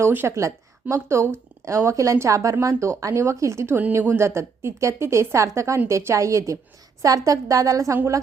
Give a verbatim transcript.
होऊ शकलात. मग तो वकिलांचे आभार मानतो आणि वकील तिथून निघून जातात. तितक्यात तिथे सार्थक आणि त्याची आई येते. सार्थक दादाला सांगू लागतो